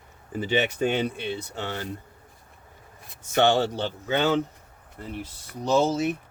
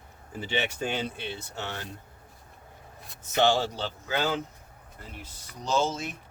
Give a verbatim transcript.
and the jack stand is on solid level ground. And then you slowly